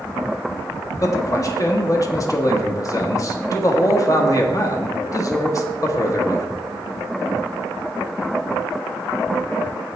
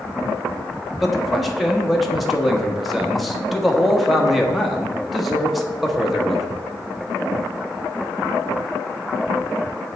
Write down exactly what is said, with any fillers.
But the question which Mister Lincoln presents to the whole family of man deserves a further look.